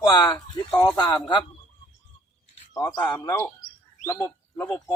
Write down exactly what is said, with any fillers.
กว่านี่ต่อสามครับต่อสามแล้วระบบระบบ